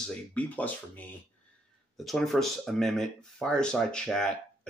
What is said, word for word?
This is a B plus for me. The twenty-first Amendment Fireside Chat